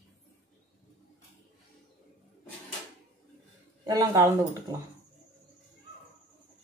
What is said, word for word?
எல்லாம் கலந்து விட்டுக்கலாம்.